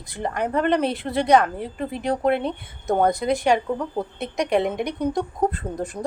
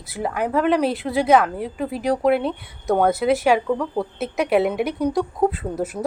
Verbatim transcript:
ছিল। আমি ভাবলাম এই সুযোগে আমিও একটু ভিডিও করে নিই, তোমাদের সাথে শেয়ার করব। প্রত্যেকটা ক্যালেন্ডারই কিন্তু খুব সুন্দর সুন্দর